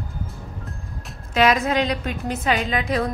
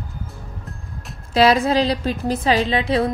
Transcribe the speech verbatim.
तयार झालेले पीठ मी साईडला ठेवून